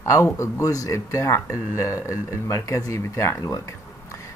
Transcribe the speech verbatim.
او الجزء بتاع المركزي بتاع الوجه.